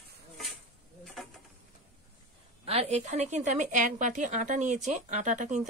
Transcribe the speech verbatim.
আর এখানে কিন্তু আমি এক বাটি আটা নিয়েছি, আটাটা কিন্তু